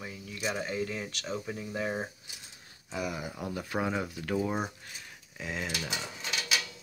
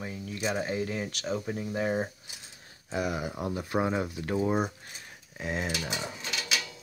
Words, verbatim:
I mean, you got an eight inch opening there uh, on the front of the door, and uh,